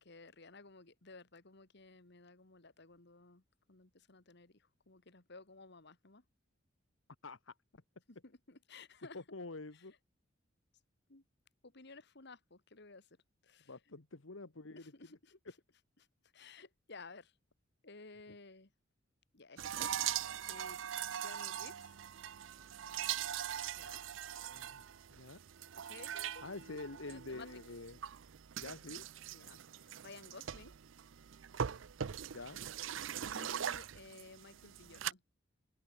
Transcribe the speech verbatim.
que Rihanna como que, de verdad como que me da como lata cuando, cuando empiezan a tener hijos, como que las veo como mamás nomás. ¿Cómo eso? Opiniones funas, pues, ¿qué le voy a hacer? Bastante funas, porque querés que... Ya, a ver. Eh... Ya, este. Eh, ¿Ya? Ah, ese es el, el de... Eh, ya, sí. Ya. Ryan Gosling. Ya. Eh, Michael B. Jordan.